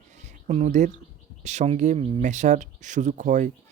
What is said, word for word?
অন্যদের সঙ্গে মেশার সুযোগ হয়,